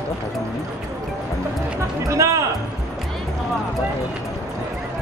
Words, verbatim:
이준아!